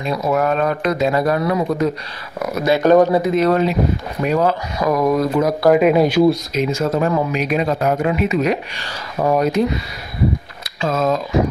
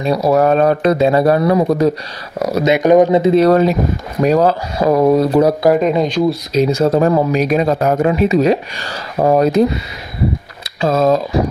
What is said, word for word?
ඔයාලාට දැනගන්න මොකද දැකලවත් නැති දේවල්නේ මේවා ගොඩක් අයට එන ඉෂුස් ඒ නිසා තමයි මම මේ ගැන කතා කරන්න හිතුවේ ඉතින්